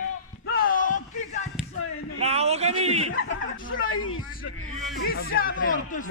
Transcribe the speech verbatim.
No, che cazzo è? No, ho capito! Sulla is! Chi si è morto?